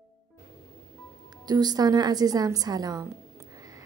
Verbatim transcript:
دوستان عزیزم سلام.